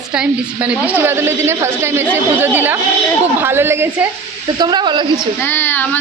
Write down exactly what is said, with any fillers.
First time মানে বৃষ্টি বাদলের দিনে ফার্স্ট টাইম এসে পুজো দিলাম, খুব ভালো লেগেছে। তো তোমরা বলো কিছু। হ্যাঁ,